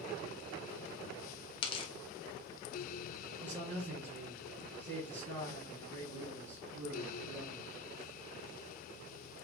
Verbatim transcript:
He saw nothing change, save the sky and the great rivers blue.